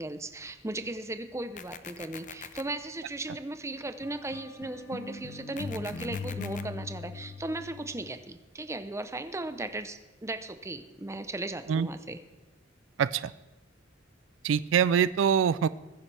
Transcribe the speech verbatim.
Else मुझे किसी से भी कोई भी बात नहीं करनी। तो मैं ऐसी सिचुएशन जब मैं फ़ील करती हूँ ना कहीं उसने उस पॉइंट ऑफ व्यू से तो नहीं बोला कि लाइक वो इग्नोर करना चाह रहा है, तो मैं फिर कुछ नहीं कहती। ठीक है, यू आर फाइन तो दैट इज़ दैट्स ओके, मैं चले जाती हूँ हुँ, वहाँ से। अच्छा, ठीक है, मुझे तो